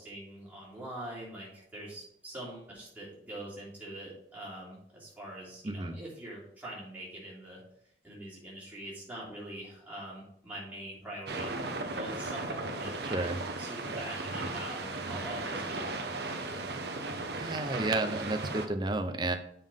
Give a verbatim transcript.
posting online, like, there's so much that goes into it, um, as far as, you know, Mhm. if you're trying to make it in the in the music industry. It's not really, um, my main priority, but it's something that Sure. I'm super passionate about and I'll always be. Yeah, yeah, tha that's good to know, and